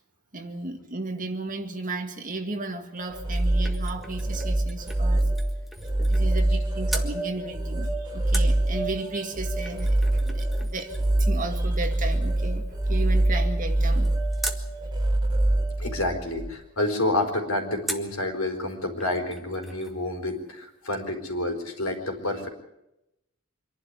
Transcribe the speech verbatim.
I mean, in the moment reminds everyone of love, family, and how precious relationship are. So this is the big things of Indian wedding. Okay, and very precious and the thing also that time. Okay, everyone crying that time. Exactly. Also, after that, the groom side welcomed the bride into a new home with fun rituals. It's like the perfect